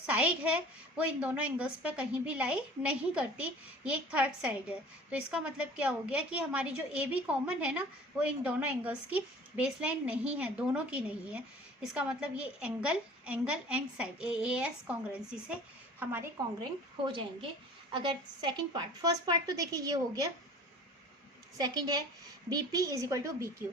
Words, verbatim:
Side है वो इन दोनों एंगल्स पर कहीं भी लाई नहीं करती, ये एक थर्ड साइड है। तो इसका मतलब क्या हो गया कि हमारी जो ए बी कॉमन है ना वो इन दोनों एंगल्स की बेस लाइन नहीं है, दोनों की नहीं है। इसका मतलब ये angle angle and side A A S congruency से हमारे कॉन्ग्रुएंट हो जाएंगे। अगर सेकंड पार्ट, फर्स्ट पार्ट तो देखिए ये हो गया, सेकंड है B P is equal to be Q.